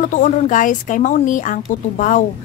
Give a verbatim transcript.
Lutuon ron guys kay mao ni ang putubaw.